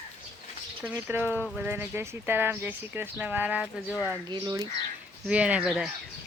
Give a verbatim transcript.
તો મિત્રો બધાને જય સીતારામ, જય શ્રી કૃષ્ણ મારા. તો જો આ ગીલોડી વેણે બધા